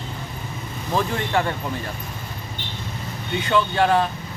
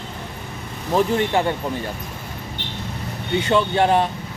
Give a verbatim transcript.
মজুরি তাদের কমে যাচ্ছে। কৃষক যারা